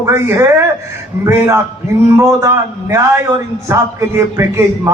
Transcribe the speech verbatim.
गई है। मेरा विमोदा न्याय और इंसाफ के लिए पैकेज